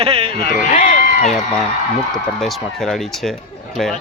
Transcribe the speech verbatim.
મિત્રો અહીંયા પણ મુક્ત પ્રદેશમાં ખેલાડી છે એટલે